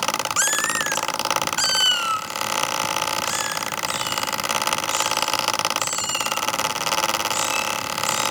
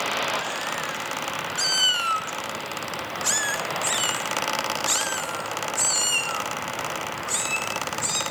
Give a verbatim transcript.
(no speech)